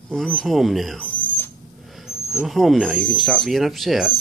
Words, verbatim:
Well, I'm home now. I'm home now. You can stop being upset.